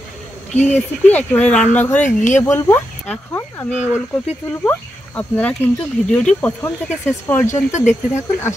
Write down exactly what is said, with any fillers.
কি রেসিপি একেবারে রান্নাঘরে গিয়ে বলবো। এখন আমি ওলকপি তুলবো, আপনারা কিন্তু ভিডিওটি প্রথম থেকে শেষ পর্যন্ত দেখতে থাকুন।